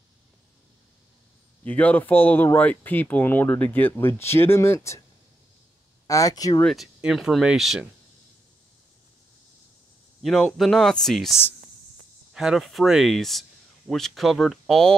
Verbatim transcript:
You got to follow the right people in order to get legitimate, accurate information. You know, the Nazis had a phrase which covered all